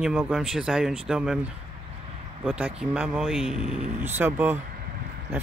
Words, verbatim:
Nie mogłam się zająć domem, bo taki mamo i, i sobo.